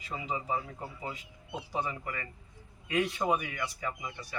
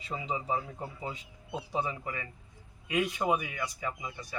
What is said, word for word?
সুন্দর vermi compost উৎপাদন করেন। এই সবারই আজকে আপনার কাছে